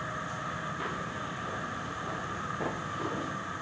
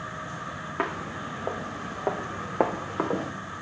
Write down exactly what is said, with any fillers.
(no speech)